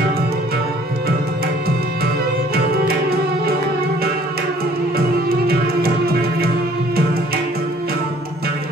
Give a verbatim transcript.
(no speech)